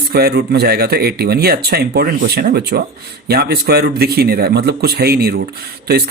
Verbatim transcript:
Square root में जाएगा तो इक्यासी। ये अच्छा इंपॉर्टेंट क्वेश्चन है बच्चों, यहाँ पे स्क्वायर रूट दिख ही नहीं रहा है, मतलब कुछ है ही नहीं रूट, तो इसका